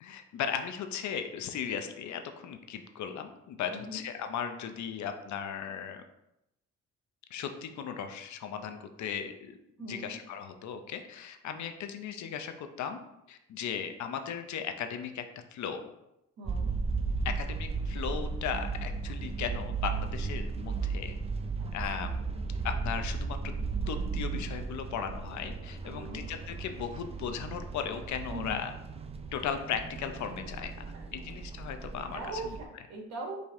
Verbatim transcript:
But আমি হচ্ছে seriously এতক্ষণ গিট করলাম। বাট হু, হচ্ছে হু। আমার যদি আপনার সত্যি কোনো রহস্যের সমাধান করতে হুম। জিজ্ঞাসা করা হতো ওকে। আমি একটা জিনিস জিজ্ঞাসা করতাম যে, আমাদের যে একাডেমিক একটা ফ্লো হুম। একাডেমিক ফ্লো টা অ্যাকচুয়ালি কেন বাংলাদেশের মধ্যে আম আপনার শুধুমাত্র তত্ত্বীয় বিষয়গুলো পড়ানো হয় এবং হুম। টিচারদেরকে বহুত বোঝানোর পরেও কেন হুম। ওরা টোটাল প্র্যাকটিক্যাল ফর্ম এ যায় না? এই জিনিসটা হয়তোবা আমার কাছে হ্যাঁ, মনে হয়। এটাও